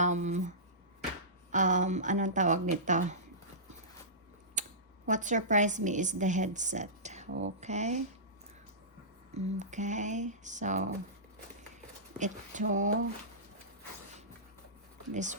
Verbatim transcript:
um, um, anong tawag nito? What surprised me is the headset. Okay. Okay. So, ito, this